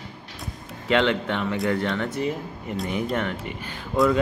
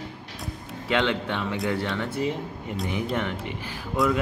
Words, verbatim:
क्या लगता है, हमें घर जाना चाहिए या नहीं जाना चाहिए? और